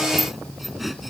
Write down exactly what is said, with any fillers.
(no speech)